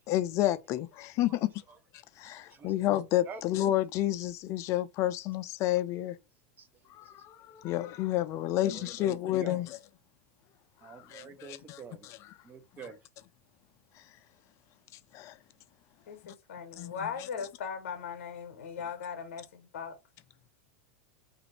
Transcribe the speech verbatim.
Exactly. We hope that the Lord Jesus is your personal Savior. You, you have a relationship with Him. This is funny. Why is it a star by my name and y'all got a message box?